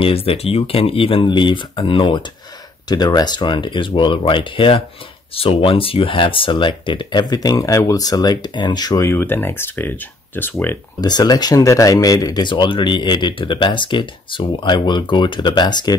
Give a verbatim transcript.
is that you can even leave a note to the restaurant as well right here. So once you have selected everything, I will select and show you the next page. Just wait. The selection that I made, it is already added to the basket. So I will go to the basket